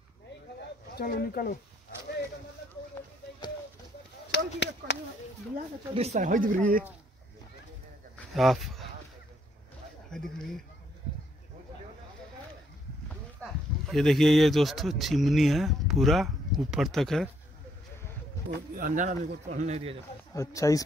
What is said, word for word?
चलो निकलो this side दिख रही है साफ दिख रही है। ये देखिए ये दोस्तों चिमनी है पूरा ऊपर तक है, अनजाना भी को नहीं दिया जाता। अच्छा इस